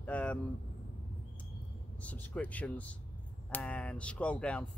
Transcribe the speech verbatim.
um, subscriptions and scroll down